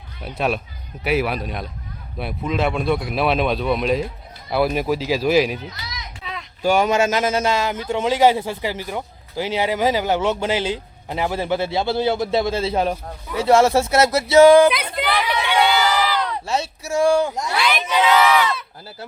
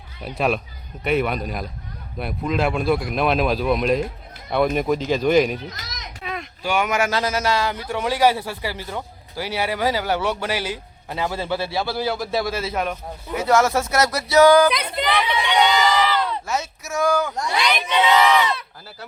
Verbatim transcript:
ચાલો કંઈ વાંધો નહીં. હાલો તો અહીં ફૂલડા પણ જો કંઈક નવા નવા જોવા મળે છે. આવો મેં કોઈ જગ્યાએ જોયા નથી. તો અમારા નાના નાના મિત્રો મળી ગયા છે, સબસ્ક્રાઈબ મિત્રો. તો એની યારે છે ને પેલા વ્લોગ બનાવી લઈ અને આ બધા બતાવી દઈએ. આ બધું બધા બતાવી દઈશ. હાલો એ જો હાલો સબસ્ક્રાઈબ કરજો, લાઈક કરો અને